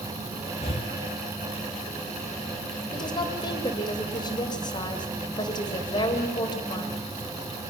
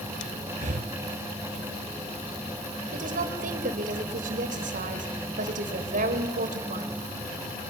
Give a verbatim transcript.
It is not thinker because it is necessary, but it is a very important one.